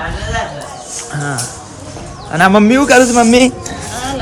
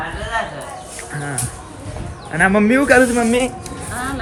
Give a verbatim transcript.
હા અને આ મમ્મી શું કરું છું મમ્મી